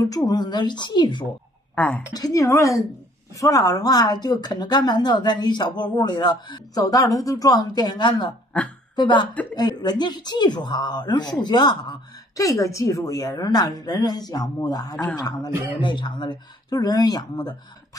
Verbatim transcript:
注重的是技术。哎，陈景润说老实话，就啃着干馒头，在那小破屋里头，走道里都撞电线杆子，对吧？哎，人家是技术好，人数学好，这个技术也是让人人仰慕的，还是厂子里那厂子里，就人人仰慕的。